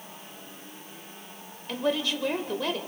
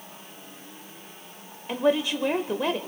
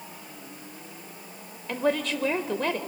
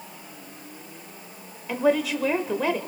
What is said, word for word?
And what did you wear at the wedding?